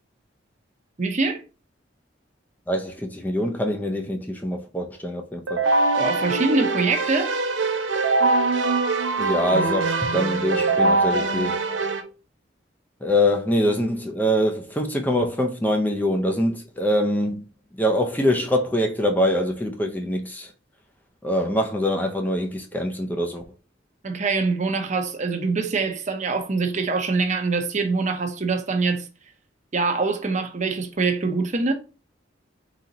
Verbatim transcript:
Wie viel? dreißig, vierzig Millionen kann ich mir definitiv schon mal vorstellen, auf jeden Fall. Boah, verschiedene Projekte? Ja, also dann dementsprechend auf der D P. Äh, nee, das sind äh, fünfzehn Komma neunundfünfzig Millionen. Da sind ähm, ja auch viele Schrottprojekte dabei, also viele Projekte, die nichts äh, machen, sondern einfach nur irgendwie Scams sind oder so. Okay, und wonach hast, also du bist ja jetzt dann ja offensichtlich auch schon länger investiert. Wonach hast du das dann jetzt ja ausgemacht, welches Projekt du gut findest?